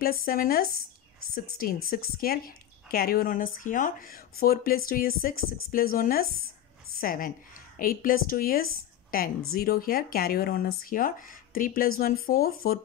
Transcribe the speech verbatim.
plus seven is sixteen. six here, carry over one is here. four plus two is six. six plus one is seven. eight plus two is ten. zero here, carry over one is here. three plus one, four. four